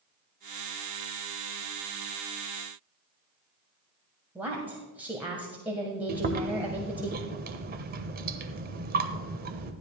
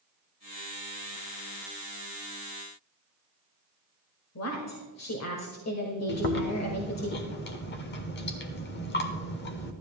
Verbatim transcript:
What? She asked in an engaging manner of invitation.